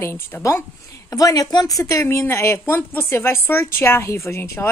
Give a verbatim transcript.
dente, tá bom? Vânia, quando você termina, é, quando você vai sortear a rifa, gente?